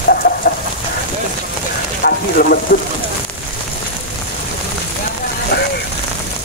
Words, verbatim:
Kaki lemet tuh.